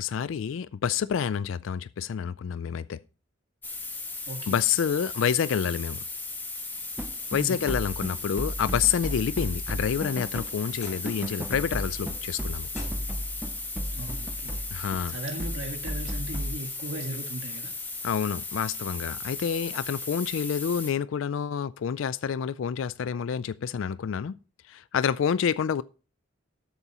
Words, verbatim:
ఒకసారి బస్సు ప్రయాణం చేద్దాం అని చెప్పేసని అనుకున్నాం మేమైతే. ఓకే. బస్సు వైజాగ్ ఎళ్ళాలి మేము. వైజాగ్ ఎళ్ళాలనుకున్నప్పుడు ఆ బస్ అనేది ఎళ్ళిపోయింది. ఆ డ్రైవర్ అనే అతను ఫోన్ చేయలేదు. ఏం చేయలేదు. ప్రైవేట్ ట్రావెల్స్‌లో బుక్ చేసుకున్నాము. ఓకే. ఆ! సాధారణంగా ప్రైవేట్ ట్రావెల్స్ అంటే ఇవి ఎక్కువగా జరుగుతుంటాయి గదా! అవును. వాస్తవంగా. అయితే అతను ఫోన్ చేయలేదు. నేను కూడాను ఫోన్ చేస్తారేమోలే, ఫోన్ చేస్తారేమోలే అని చెప్పేసని అనుకున్నాను. అతను ఫోన్ చేయకుండా